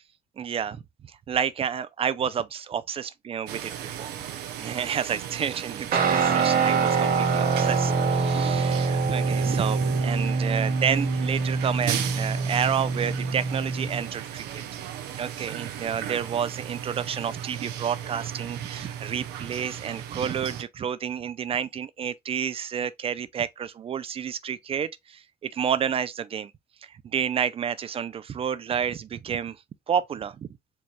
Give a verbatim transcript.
Yeah, like uh, I was obs- obsessed, you know, with it before. As I said in the previous session, I was completely obsessed. Okay, so and uh, then later come an uh, era where the technology entered cricket. Okay, uh, there was the introduction of T V broadcasting, replays, and colored clothing in the nineteen eighties. Uh, Kerry Packer's World Series cricket, it modernized the game. Day-night matches under floodlights became popular.